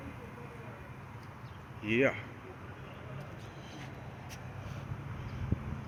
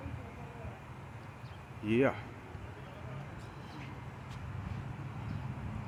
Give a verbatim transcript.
Yeah.